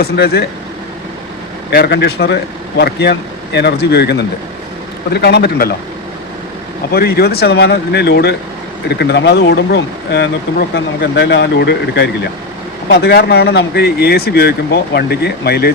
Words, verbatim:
Percentage air conditioner work ചെയ്യാൻ energy ഉപയോഗിക്കുന്നുണ്ട്. അപ്പോൾ അതിൽ കാണാൻ പറ്റുന്നുണ്ടല്ലോ. അപ്പോൾ ഒരു ഇരുപത് ശതമാനം ഇതിന് ലോഡ് എടുക്കുന്നുണ്ട്. നമ്മളത് ഓടുമ്പോഴും നിർത്തുമ്പോഴൊക്കെ നമുക്ക് എന്തായാലും ആ ലോഡ് എടുക്കാതിരിക്കില്ല. അപ്പോൾ അത് കാരണമാണ് നമുക്ക് എ സി ഉപയോഗിക്കുമ്പോൾ വണ്ടിക്ക് മൈലേജ്